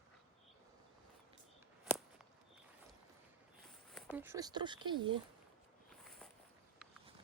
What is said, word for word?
Ну, щось трошки є.